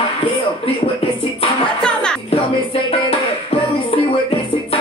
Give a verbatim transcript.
Yeah, bit what that shit talking about. Come and say that.